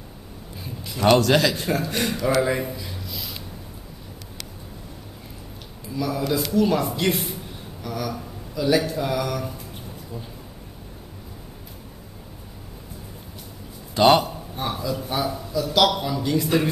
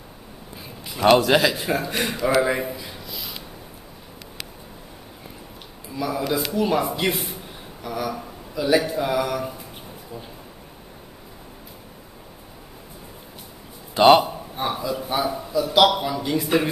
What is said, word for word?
How's that? Alright, like ma- the school must give uh, a lect- uh, talk. Uh, a, a, a talk on gangsterism.